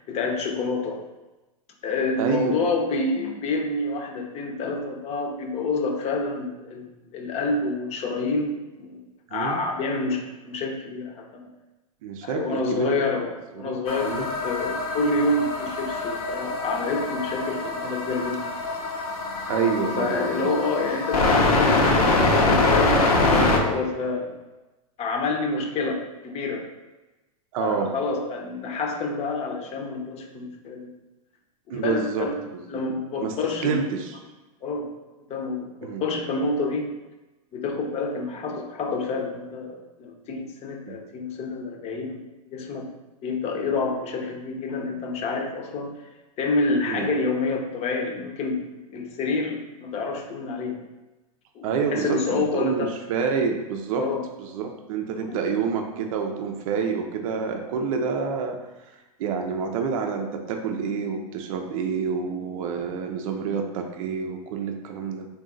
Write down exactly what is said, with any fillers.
بتاعت شوكولاتة. الموضوع ايوه. بي- بيبني واحدة اتنين تلاتة أربعة، بيبوظ لك فعلا ال- القلب والشرايين. ع- مم. بيعمل مش- مشاكل كبيرة حتى. يعني مشاكل وأنا كبيرة. صغير وأنا صغير مم. كنت كل يوم في شيبسي وبتاع، عملت لي مشاكل في المرض كبيرة جدا. ايوه طبعا. فاللي هو اه يعني انت خلاص ده عمل لي مشكلة كبيرة، اه فخلاص نحسن بقى علشان ما نغلطش في المشكلة دي. وفي الآخر انت بالظبط بالظبط. لما ما بتبطلش ال- استسلمتش. اه انت ما مم. بتبطلش في النقطة دي، بتاخد بالك ان حصل حصل فعلا. انت لما بتيجي سن ال تلاتين وسن ال أربعين، جسمك بيبدأ يضعف بشكل كبير جدا. انت مش عارف اصلا تعمل الحاجة مم. اليومية الطبيعية، ممكن السرير ما تعرفش تقوم من عليه، ايوه وتحس بالظبط، بصعوبة ولا بتقوم انت. مش فايق. اه بالظبط بالظبط، انت تبدأ يومك كده وتقوم فايق وكده، كل ده يعني معتمد على انت بتاكل ايه وبتشرب ايه ونظام رياضتك ايه وكل الكلام ده.